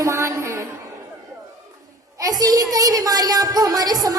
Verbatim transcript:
मान है। ऐसी ही कई बीमारियां आपको हमारे समाज